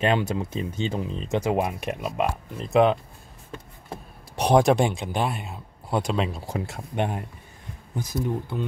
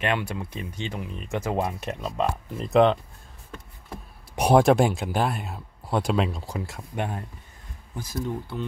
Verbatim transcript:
แก้วมันจะมากินที่ตรงนี้ก็จะวางแขนลำบากอันนี้ก็พอจะแบ่งกันได้ครับพอจะแบ่งกับคนขับได้วัสดุตรง